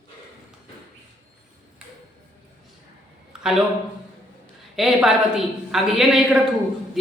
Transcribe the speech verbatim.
Hello, ए पार्वती, अगं ये ना इकडं तू.